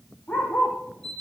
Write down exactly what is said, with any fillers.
(no speech)